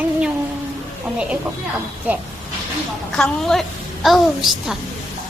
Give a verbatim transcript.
안녕. 오늘 일곱 번째 강물 어우 싫다